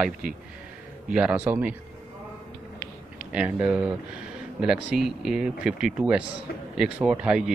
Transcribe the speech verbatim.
five G ग्यारह सौ में, and Galaxy A fifty to S एक सौ अट्ठाईस जी